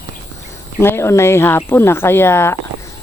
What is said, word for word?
Ngayon ay hapon na kaya